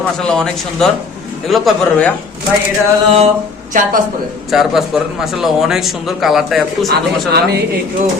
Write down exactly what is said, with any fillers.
মাশাআল্লাহ অনেক সুন্দর। এগুলো কয় পরের ভাইয়া? ভাই এটা হলো চার পাঁচ পরের। চার পাঁচ পরের মাশাআল্লাহ অনেক সুন্দর, কালারটা এত সুন্দর মাশাআল্লাহ। আমি একটু